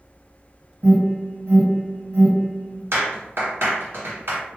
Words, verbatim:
(no speech)